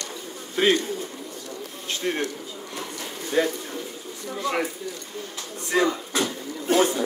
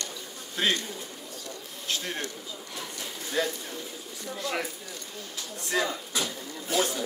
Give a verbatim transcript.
три, четыре, пять, шесть, семь, восемь.